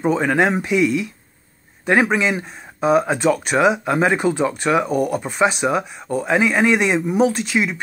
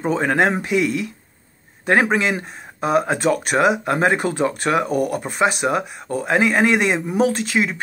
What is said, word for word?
brought in an M P. They didn't bring in uh, a doctor, a medical doctor, or a professor, or any, any of the multitude of